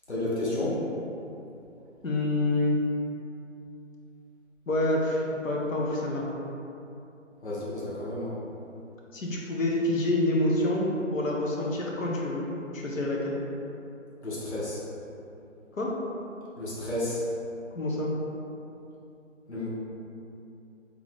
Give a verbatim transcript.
T'as une autre question? Hmm, ouais, pff, pas, pas ouf celle-là. Vas-y, pose-la quand même, hein. Si tu pouvais figer une émotion pour la ressentir quand tu veux, tu choisirais laquelle? Le stress. Quoi? Le stress. Comment ça? Le,